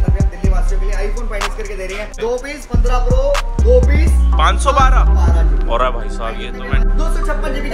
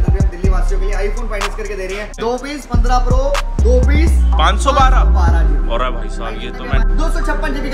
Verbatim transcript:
अभी हम दिल्ली वासियों के लिए आईफोन फाइनेंस करके दे रहे हैं। दो बीस पंद्रह प्रो, दो बीस पाँच सौ बारह बारह और भाई साहब ये तो मैं दो सौ छप्पन जीबी